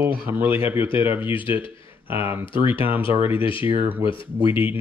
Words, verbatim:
I'm really happy with it. I've used it um, three times already this year with weed eating.